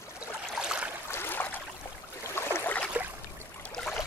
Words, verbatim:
(no speech)